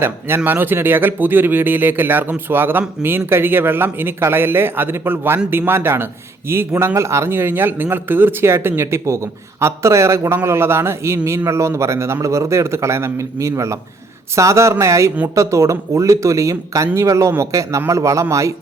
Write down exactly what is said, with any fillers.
ഞാൻ മനോജ് നെടിയാക്കൽ. പുതിയൊരു വീഡിയോയിലേക്ക് എല്ലാവർക്കും സ്വാഗതം. മീൻ കഴുകിയ വെള്ളം ഇനി കളയല്ലേ, അതിനിപ്പോൾ വൻ ഡിമാൻഡാണ്. ഈ ഗുണങ്ങൾ അറിഞ്ഞു കഴിഞ്ഞാൽ നിങ്ങൾ തീർച്ചയായിട്ടും ഞെട്ടിപ്പോകും. അത്രയേറെ ഗുണങ്ങളുള്ളതാണ് ഈ മീൻ വെള്ളം എന്ന് പറയുന്നത്. നമ്മൾ വെറുതെ എടുത്ത് കളയുന്ന മീൻ വെള്ളം. സാധാരണയായി മുട്ടത്തോടും ഉള്ളിത്തൊലിയും കഞ്ഞിവെള്ളവുമൊക്കെ നമ്മൾ വളമായി